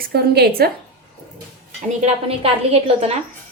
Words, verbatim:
Mix करून घ्यायचं. आणि इकडे आपण एक कारली घेतलं होतं ना